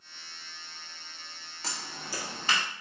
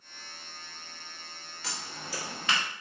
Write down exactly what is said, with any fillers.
(no speech)